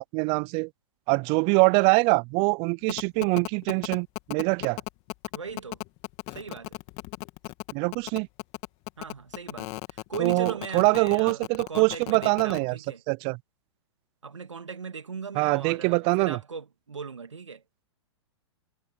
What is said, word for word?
अपने नाम से, और जो भी ऑर्डर आएगा वो उनकी शिपिंग, उनकी टेंशन, मेरा क्या। वही तो सही बात है, मेरा कुछ नहीं। हाँ हाँ सही बात है। कोई नहीं, चलो तो मैं थोड़ा अगर वो हो सके तो खोज के बताना ना यार, सबसे अच्छा। अपने कांटेक्ट में देखूंगा मैं, हाँ देख के बताना ना, आपको बोलूंगा, ठीक है।